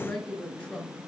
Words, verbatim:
Belki de bu